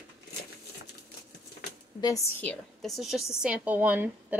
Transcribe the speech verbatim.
this here. This is just a sample one that